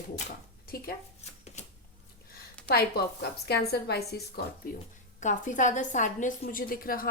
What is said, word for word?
होगा, ठीक है। Five of cups, cancer, Pisces, Scorpio, काफी ज्यादा सैडनेस मुझे दिख रहा